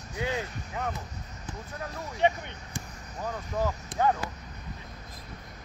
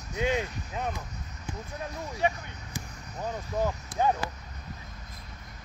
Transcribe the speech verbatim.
Ehi, andiamo. Funziona a lui. Eccomi. Buono, stop. Chiaro?